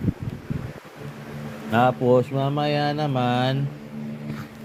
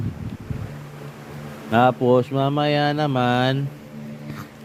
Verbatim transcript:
Tapos mamaya naman